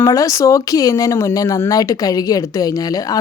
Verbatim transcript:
നമ്മൾ സോക്ക് ചെയ്യുന്നതിന് മുന്നേ നന്നായിട്ട് കഴുകി എടുത്തു കഴിഞ്ഞാൽ ആ